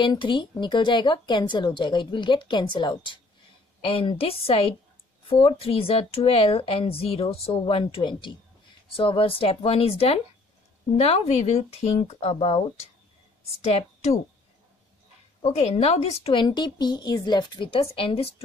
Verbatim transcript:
Ten three निकल जाएगा, cancel हो जाएगा, it will get cancel out. And this side four threes are twelve and zero, so one twenty. So our step one is done. Now we will think about step two. Okay, now this twenty p is left with us and this